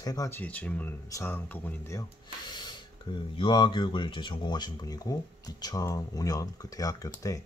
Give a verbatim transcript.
세 가지 질문사항 부분인데요. 그 유아교육을 이제 전공하신 분이고 이천오 년 그 대학교 때